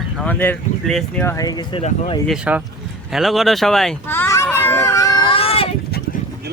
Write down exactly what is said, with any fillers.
আমাদের প্লেস নেওয়া হয়ে গেছে, দেখো এই যে সব হ্যালো করো সবাই।